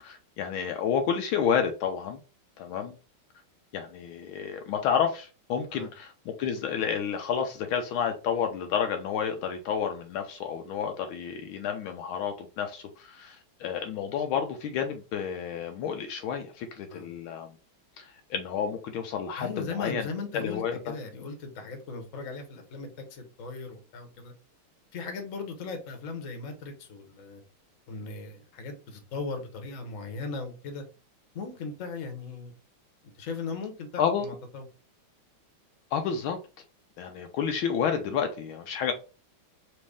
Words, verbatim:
يعني هو كل شيء وارد طبعًا، تمام، يعني ما تعرفش، ممكن ممكن الذ ال ال خلاص الذكاء الصناعي اتطوّر لدرجة إن هو يقدر يطوّر من نَفْسه أو إن هو يقدر ي ينمّي مهاراته بنَفْسه، آآ الموضوع برضه فيه جانب مُقلق شوية، فكرة إمم. ال إن هو ممكن يوصل لحد أيوه زي ما زي معيّن ما أنت اللي هو قُلت كده، يقدر يعني قُلت أنت حاجات كنا بنتفرّج عليها في الأفلام التاكسي الطاير وبتاع وكده، في حاجات برضه طلعت في أفلام زي ماتريكس وال وإن حاجات بتتطوّر بطريقة معيّنة وكده، ممكن تع يعني أنت شايف إنها ممكن تحصل مع آه. التطوّر. آه بالضبط، يعني كل شيء وارد دلوقتي، يعني ما فيش حاجة